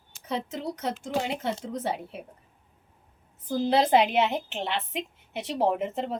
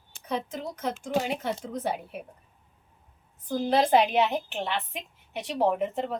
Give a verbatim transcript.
खतरू खतरू आणि खतरू साडी. हे बघा, सुंदर साडी आहे, क्लासिक. ह्याची बॉर्डर तर बघा